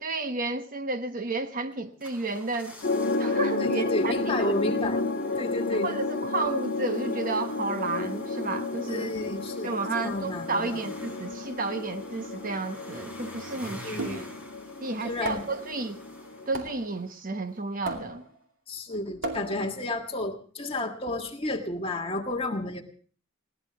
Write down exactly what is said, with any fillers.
对原生的这种原产品，这原的对对对，明白我明白，对对对，或者是矿物质，我就觉得好难，是吧？就是要往它多找一点知识，细找一点知识，这样子就不是很去，你还是要多注意，多注意饮食很重要的。是，感觉还是要做，就是要多去阅读吧，然后让我们有